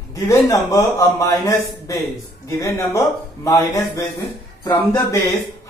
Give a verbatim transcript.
Given number a minus base. Given number minus base means from the base